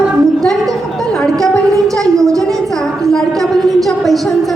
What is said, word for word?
मुद्दा इथे फक्त लाडक्या बहिणींच्या योजनेचा, लाडक्या बहिणींच्या पैशांचा